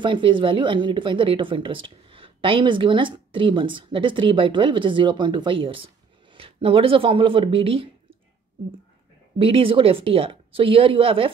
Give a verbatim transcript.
find face value and we need to find the rate of interest. Time is given as three months. That is three by twelve, which is zero point two five years. Now, what is the formula for B D? B D is equal to F T R. So, here you have F.